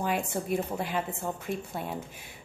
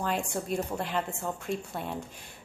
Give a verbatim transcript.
Why it's so beautiful to have this all pre-planned.